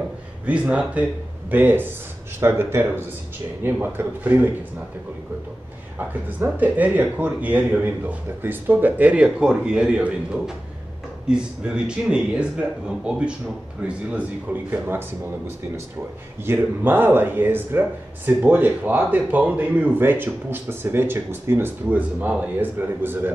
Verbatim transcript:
Vi znate bes, šta ga tera u zasićenje, makar otprilike znate koliko je to. A kada znate area core i area window, dakle iz toga area core i area window, iz veličine jezgra vam obično proizilazi kolika je maksimalna gustina struje. Jer mala jezgra se bolje hlade, pa onda imaju veću, pušta se veća gustina struje za mala jezgra nego za velika.